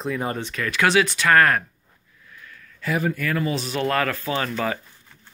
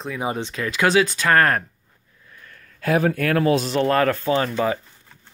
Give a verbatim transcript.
clean out his cage, because it's time. Having animals is a lot of fun, but